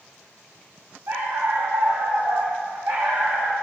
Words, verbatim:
(no speech)